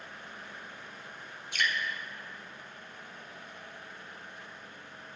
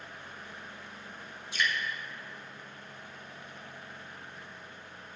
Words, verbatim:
(no speech)